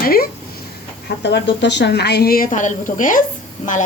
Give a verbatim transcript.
حتى برضو الطشه معايا اهيت على البوتاجاز مع